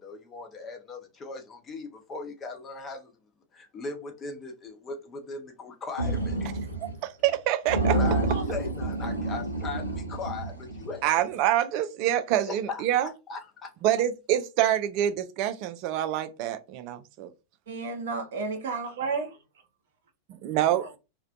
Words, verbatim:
though. You wanted to add another choice. Gonna give you before you got to learn how to live within the within the requirements. I didn't say nothing. I, I was trying to be quiet, but you. I I just yeah, cause you yeah, but it it started a good discussion, so I like that, you know. So in uh, any kind of way. No.